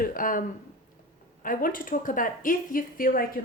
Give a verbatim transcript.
Um, I want to talk about if you feel like you're